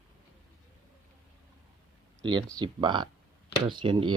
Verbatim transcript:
เหรียญสิบบาทก็เซียนเอีย